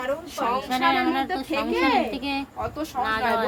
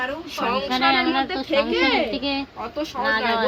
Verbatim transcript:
সংসারের মধ্যে থেকে অত সহজ নয়।